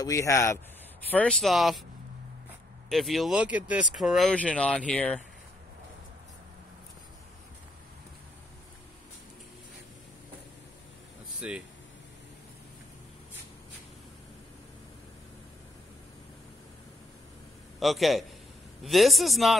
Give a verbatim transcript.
we have. First off, if you look at this corrosion on here, let's see. Okay, this is not